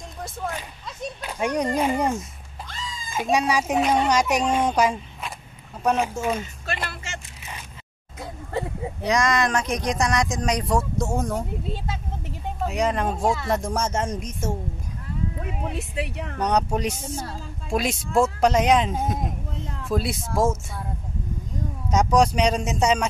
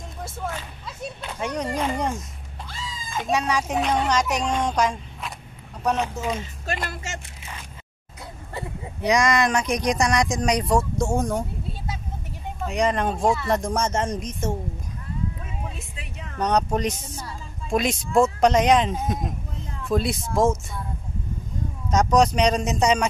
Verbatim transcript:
Silver swan. Ah, silver swan. Ayun, yun, yun. Tignan natin yung ating pan. Mapanood doon. Kunangkat. Yan, makikita natin may vote doon, no? Ayan, ang vote na dumadaan dito. Uy, pulis tayo dyan. Mga pulis. Police vote pala yan. Police vote. Tapos, meron din tayo